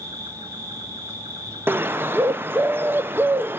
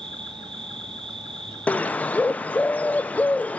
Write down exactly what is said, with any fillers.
(no speech)